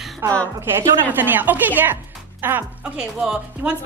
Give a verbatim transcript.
Oh, um, okay. A donut with a nail. Okay, yeah. yeah. Um, okay, well, he wants